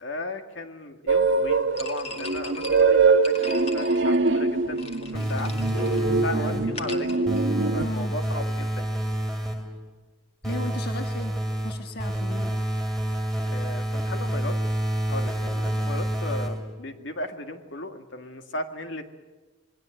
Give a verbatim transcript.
آه كان يوم طويل طبعا. انا انا شغلي بحتاج اشتغل ساعات طويله جدا، اتناشر ساعه ساعه وقت فيهم على رجلي، فالموضوع صعب جدا. ايوه انت شغال فين اتناشر ساعة كمان؟ آه، في محل موبايلات. هقول لك محل موبايلات آه، بي- بيبقى اخد اليوم كله. انت من الساعه اتنين ل